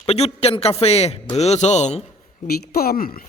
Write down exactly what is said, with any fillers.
ประยุทธ์จันทร์กาแฟเบอร์สองบิ๊กป้อม